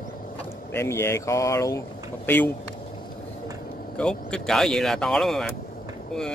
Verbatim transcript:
Đem về kho luôn, kho tiêu. Cái út kích cỡ vậy là to lắm các bạn.